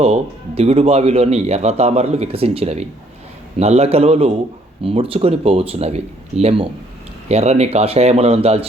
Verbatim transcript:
దిగుడుబావిలోని ఎర్రతామరలు వికసించినవి. నల్ల కలువలు ముడుచుకొని పోవచ్చున్నవి. లెమ్ము ఎర్రని కాషాయములను దాల్చి